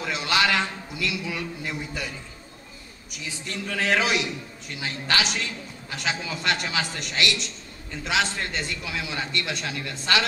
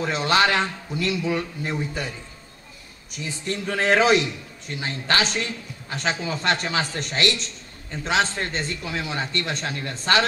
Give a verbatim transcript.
aureolarea cu nimbul neuitării, cinstindu-ne eroii și înaintașii, așa cum o facem astăzi și aici, într-o astfel de zi comemorativă și aniversară.